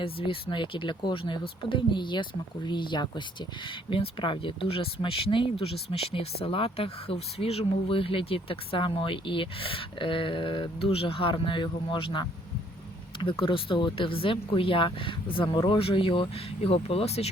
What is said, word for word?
Звісно, як і для кожної господині, є смакові якості. Він справді дуже смачний, дуже смачний в салатах, у свіжому вигляді так само, і е, дуже гарно його можна використовувати взимку. Я заморожую його полосочку.